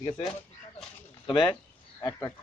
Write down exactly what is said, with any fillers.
ঠিক আছে, তবে একটা